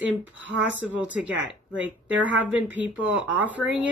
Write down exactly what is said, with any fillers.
impossible to get. Like, there have been people offering it.